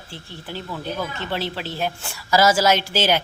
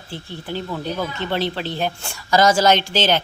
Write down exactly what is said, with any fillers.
की कितनी बोंडी बौकी बनी पड़ी है। राज लाइट दे रखी